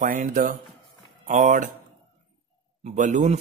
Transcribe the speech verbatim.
Find the odd balloon